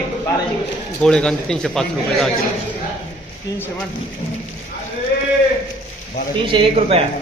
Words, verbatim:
गोळे कांदे तीनशे पाच रुपये दहा किलो. तीनशे तीनशे एक रुपया.